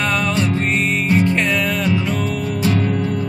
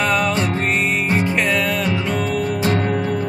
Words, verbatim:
Now that we can know